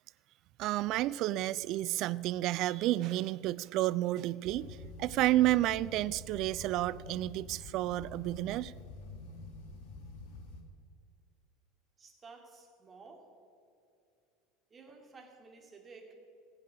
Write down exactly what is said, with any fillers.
Uh, mindfulness is something I have been meaning to explore more deeply. I find my mind tends to race a lot. Any tips for a beginner? Start small, even five minutes a day